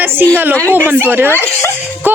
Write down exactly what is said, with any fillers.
Single हो को मन पर्यो? को